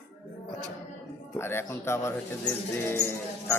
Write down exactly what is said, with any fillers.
আচ্ছা, আর এখন তো আবার হচ্ছে যে